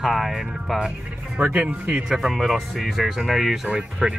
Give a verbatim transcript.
kind, but we're getting pizza from Little Caesars and they're usually pretty